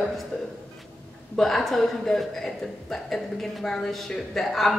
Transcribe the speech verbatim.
other stuff. But I told him that at the like, at the beginning of our relationship that I'm